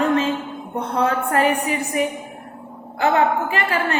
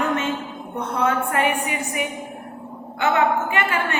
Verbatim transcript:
में बहुत सारे सीड्स है। अब आपको क्या करना